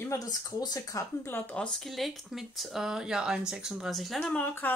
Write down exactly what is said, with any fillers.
immer das große Kartenblatt ausgelegt mit äh, ja, allen sechsunddreißig Ländermauerkarten.